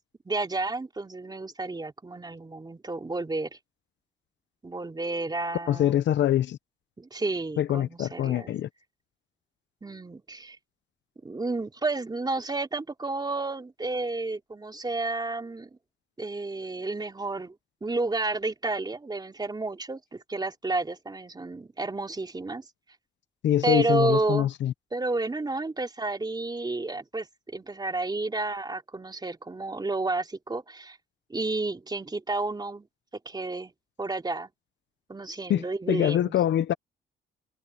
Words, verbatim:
de allá, entonces me gustaría como en algún momento volver, volver Conocer a, esas raíces, sí, reconectar con conocerlas. ellas. Mm, mm, Pues no sé tampoco eh, cómo sea mm, eh, el mejor lugar de Italia, deben ser muchos, es que las playas también son hermosísimas. Sí, eso dice, no los Pero, conocí. pero bueno, no, empezar y eh, pues empezar a ir a, a conocer como lo básico y quien quita uno se quede por allá conociendo y Te quedaste viviendo. como mitad.